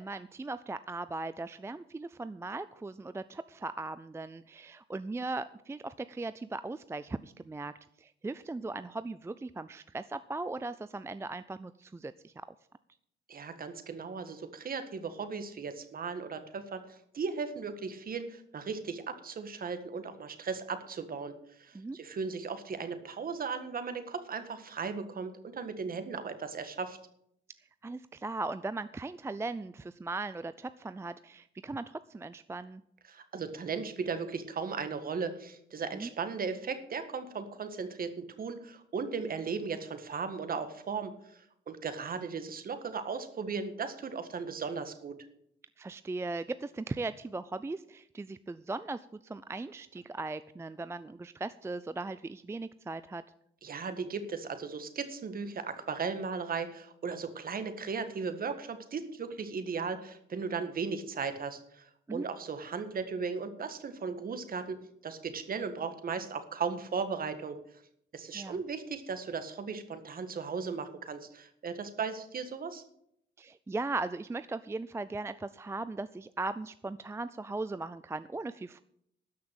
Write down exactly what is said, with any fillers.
In meinem Team auf der Arbeit, da schwärmen viele von Malkursen oder Töpferabenden. Und mir fehlt oft der kreative Ausgleich, habe ich gemerkt. Hilft denn so ein Hobby wirklich beim Stressabbau oder ist das am Ende einfach nur zusätzlicher Aufwand? Ja, ganz genau. Also so kreative Hobbys wie jetzt Malen oder Töpfern, die helfen wirklich viel, mal richtig abzuschalten und auch mal Stress abzubauen. Mhm. Sie fühlen sich oft wie eine Pause an, weil man den Kopf einfach frei bekommt und dann mit den Händen auch etwas erschafft. Alles klar. Und wenn man kein Talent fürs Malen oder Töpfern hat, wie kann man trotzdem entspannen? Also Talent spielt da wirklich kaum eine Rolle. Dieser Mhm. entspannende Effekt, der kommt vom konzentrierten Tun und dem Erleben jetzt von Farben oder auch Formen. Und gerade dieses lockere Ausprobieren, das tut oft dann besonders gut. Verstehe. Gibt es denn kreative Hobbys, die sich besonders gut zum Einstieg eignen, wenn man gestresst ist oder halt wie ich wenig Zeit hat? Ja, die gibt es. Also so Skizzenbücher, Aquarellmalerei oder so kleine kreative Workshops, die sind wirklich ideal, wenn du dann wenig Zeit hast. Mhm. Und auch so Handlettering und Basteln von Grußkarten, das geht schnell und braucht meist auch kaum Vorbereitung. Es ist Ja. schon wichtig, dass du das Hobby spontan zu Hause machen kannst. Wäre das bei dir sowas? Ja, also ich möchte auf jeden Fall gern etwas haben, das ich abends spontan zu Hause machen kann, ohne viel